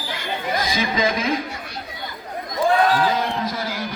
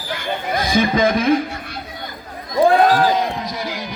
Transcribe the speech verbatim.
Sipradi